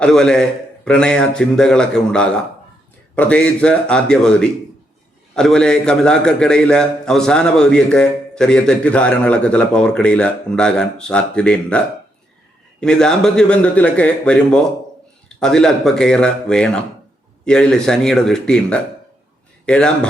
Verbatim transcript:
അതുപോലെ പ്രണയ ചിന്തകളൊക്കെ ഉണ്ടാകാം, പ്രത്യേകിച്ച് ആദ്യ പകുതി. അതുപോലെ കമിതാക്കൾക്കിടയിൽ അവസാന പകുതിയൊക്കെ ചെറിയ തെറ്റിദ്ധാരണകളൊക്കെ ചിലപ്പോൾ അവർക്കിടയിൽ ഉണ്ടാകാൻ സാധ്യതയുണ്ട്. ഇനി ദാമ്പത്യ ബന്ധത്തിലൊക്കെ വരുമ്പോൾ അതിലല്പ കെയർ വേണം. ഏഴിൽ ശനിയുടെ ദൃഷ്ടിയുണ്ട്. ഏഴാം